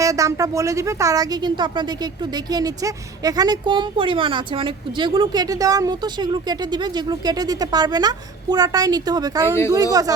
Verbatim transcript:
দামটা বলে দিবে তার আগে কিন্তু আপনাদেরকে একটু দেখিয়ে নিচ্ছে এখানে কম পরিমাণ আছে, মানে যেগুলো কেটে দেওয়ার মতো সেগুলো কেটে দিবে, যেগুলো কেটে দিতে পারবে না পুরাটাই নিতে হবে, কারণ দুই গজ